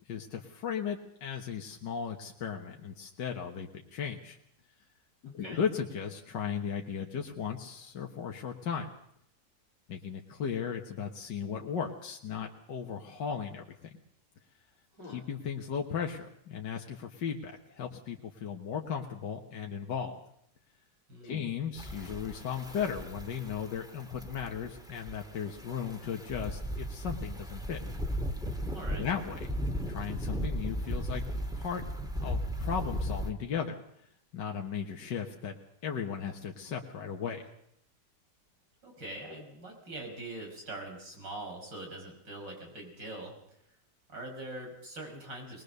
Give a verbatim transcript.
is to frame it as a small experiment instead of a big change. You Okay. could suggest trying the idea just once or for a short time, making it clear it's about seeing what works, not overhauling everything. Huh. Keeping things low pressure and asking for feedback helps people feel more comfortable and involved. Mm. Teams usually respond better when they know their input matters and that there's room to adjust if something doesn't fit. All right. That way, trying something new feels like part of problem solving together, not a major shift that everyone has to accept right away. Okay, I like the idea of starting small so it doesn't feel like a big deal. Are there certain kinds of